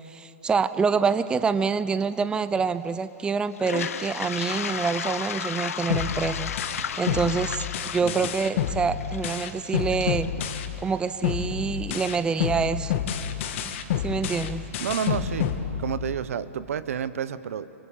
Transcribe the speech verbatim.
O sea, lo que pasa es que también entiendo el tema de que las empresas quiebran, pero es que a mí en general, o sea, uno de mis sueños es tener empresas. Entonces, yo creo que, o sea, generalmente sí le, como que sí le metería a eso. ¿Sí me entiendes? No, no, no, sí. Como te digo, o sea, tú puedes tener empresas, pero